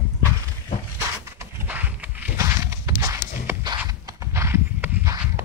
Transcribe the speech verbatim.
(no speech)